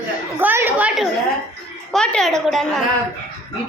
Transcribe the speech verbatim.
gold போட்டு போட்டு எடுக்கூடாது